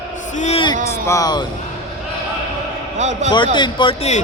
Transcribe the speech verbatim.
Six. Foul. Fourteen, fourteen.